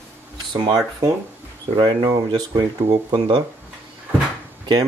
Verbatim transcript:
smartphone. So right now I'm just going to open the camera.